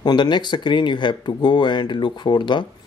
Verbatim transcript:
On the next screen you have to go and look for the